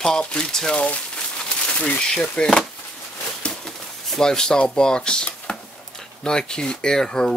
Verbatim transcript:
pop retail, free shipping, lifestyle box, Nike Air Her